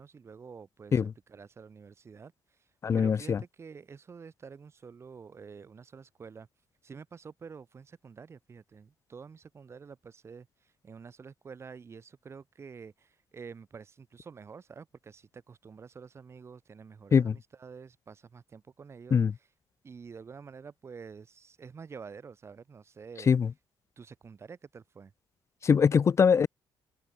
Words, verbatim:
y luego pues Sí, aplicarás a la universidad. a la Pero universidad. fíjate que eso de estar en un solo, eh, una sola escuela, sí me pasó, pero fue en secundaria, fíjate. Toda mi secundaria la pasé en una sola escuela y eso creo que eh, me parece incluso mejor, ¿sabes? Porque así te acostumbras a los amigos, tienes Sí, mejores po. amistades, pasas más tiempo con ellos Mm, y de alguna manera pues es más llevadero, ¿sabes? No sé, sí, po. tu secundaria, ¿qué tal fue? Sí, po, es que justamente